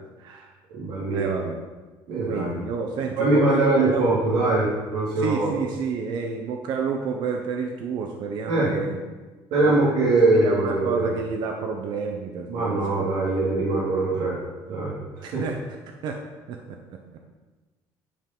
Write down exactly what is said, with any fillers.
Io, senti, poi mi manderai le foto, dai. Sì, sì, sì, e in bocca al lupo per, per il tuo, speriamo eh, che speriamo che sia una cosa che gli dà problemi. Ma no, dai, ne rimangono tre, dai.